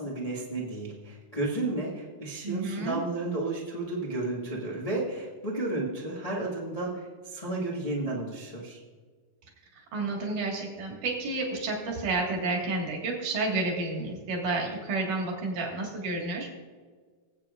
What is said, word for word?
bir nesne değil. Gözünle Hı ışığın su hı. damlalarında oluşturduğu bir görüntüdür ve bu görüntü her adımda sana göre yeniden oluşur. Anladım gerçekten. Peki uçakta seyahat ederken de gökkuşağı görebilir miyiz ya da yukarıdan bakınca nasıl görünür?